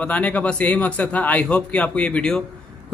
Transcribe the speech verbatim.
बताने का बस यही मकसद था। आई होप कि आपको ये वीडियो